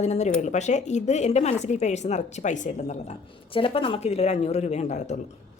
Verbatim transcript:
പതിനൊന്ന് രൂപയുള്ളൂ. പക്ഷേ ഇത് എൻ്റെ മനസ്സിൽ ഈ പേഴ്സ് നിറച്ച് പൈസ ഉണ്ടെന്നുള്ളതാണ്. ചിലപ്പോൾ നമുക്കിതിലൊരു അഞ്ഞൂറ് രൂപ ഉണ്ടാകത്തുള്ളൂ.